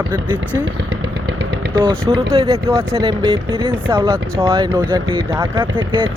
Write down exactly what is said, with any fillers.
Update দিচ্ছি। তো শুরুতেই দেখতে পাচ্ছেন এমভি প্রিন্স আওলাদ ছয় নৌযানটি ঢাকা থেকে